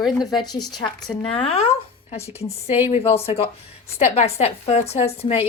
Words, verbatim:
We're in the veggies chapter now. As you can see, we've also got step-by-step photos to make